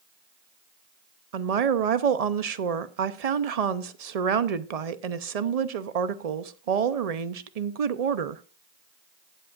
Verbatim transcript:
On my arrival on the shore, I found Hans surrounded by an assemblage of articles all arranged in good order.